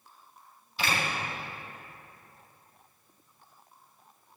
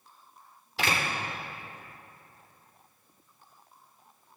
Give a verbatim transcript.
(no speech)